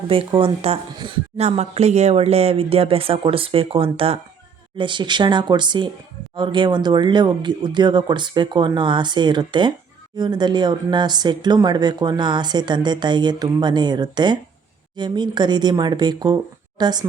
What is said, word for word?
ಬೇಕು ಅಂತ, ನಮ್ಮ ಮಕ್ಕಳಿಗೆ ಒಳ್ಳೆಯ ವಿದ್ಯಾಭ್ಯಾಸ ಕೊಡಿಸ್ಬೇಕು ಅಂತ, ಒಳ್ಳೆ ಶಿಕ್ಷಣ ಕೊಡಿಸಿ ಅವ್ರಿಗೆ ಒಂದು ಒಳ್ಳೆ ಉದ್ಯೋಗ ಕೊಡಿಸ್ಬೇಕು ಅನ್ನೋ ಆಸೆ ಇರುತ್ತೆ. ಜೀವನದಲ್ಲಿ ಅವ್ರನ್ನ ಸೆಟ್ಲು ಮಾಡಬೇಕು ಅನ್ನೋ ಆಸೆ ತಂದೆ ತಾಯಿಗೆ ತುಂಬಾ ಇರುತ್ತೆ. ಜಮೀನು ಖರೀದಿ ಮಾಡಬೇಕು,